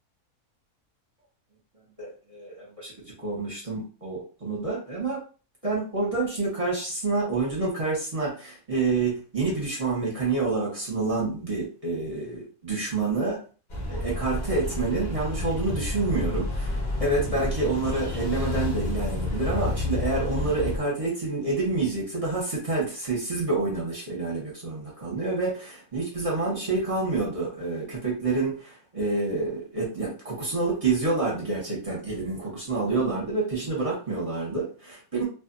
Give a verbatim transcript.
Ben de e, en başta gıcık olmuştum o konuda. Ama ben oradan şimdi karşısına, oyuncunun karşısına e, yeni bir düşman mekaniği olarak sunulan bir e, düşmanı ekarte etmenin yanlış olduğunu düşünmüyorum. Evet, belki onları ellemeden de ilerlenebilir ama şimdi eğer onları ekarte edil- edilmeyecekse daha stealth, sessiz bir oynanışla ilerlemek zorunda kalınıyor ve hiçbir zaman şey kalmıyordu. Ee, köpeklerin e, et, yani kokusunu alıp geziyorlardı gerçekten. Elinin kokusunu alıyorlardı ve peşini bırakmıyorlardı. Benim